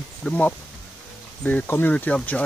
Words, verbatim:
the mop, the community of Joy.